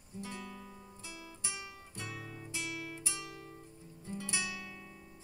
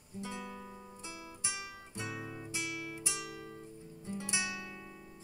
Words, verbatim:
(no speech)